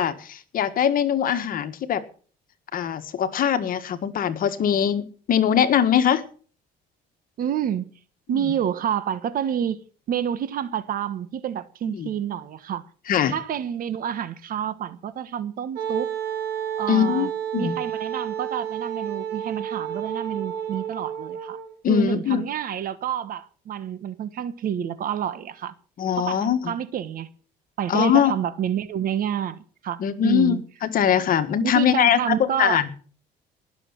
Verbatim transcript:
ค่ะ อยากได้เมนูอาหารที่แบบ อ่า สุขภาพ เงี้ยค่ะ คุณป่านพอจะมีเมนูแนะนำไหมคะ? อืม อืม มีอยู่ค่ะ ป่านก็จะมีเมนูที่ทำประจำที่เป็นแบบคอืม ลีน ๆ หน่อยอะค่ะ ค่ถ้าะ เป็นเมนูอาหารคาว ป่านก็จะทำต้มซุป เอ่อือ มีใครม มาแนะนำก็จะแนะนำเมนู มีใครมาถามก็จะแนะนำเมนูนี้ตลอดเลยค่ะ อคือ หนึ่ง ทำืม ง่าย แล้วก็แบบมัน มันค่อนข้างคลีน แล้วก็อร่อยอะค่ะ อ๋เพราะป่านทำกับข้าวอ ไม่เก่งไง ป่านอ๋ก็เลยจะทำอ แบบเน้นเมนูง่าย ๆ ค่ะ อืม อืม เข้าใจเลยค่ะ มันทวิธีำยังกไงารทอะคะคุณำก็ ป่าน?